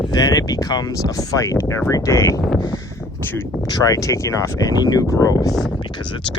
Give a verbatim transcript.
then it becomes a fight every day to try taking off any new growth, because it's